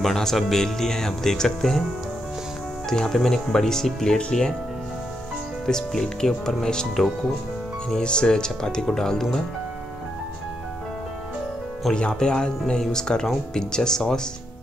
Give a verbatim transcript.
बड़ा सा बेल लिया है, आप देख सकते हैं। तो यहाँ पे मैंने एक बड़ी सी प्लेट लिया है। तो इस प्लेट के ऊपर मैं इस डो को यानी इस चपाती को डाल दूँगा। और यहाँ पे आज मैं यूज़ कर रहा हूँ पिज्ज़ा सॉस।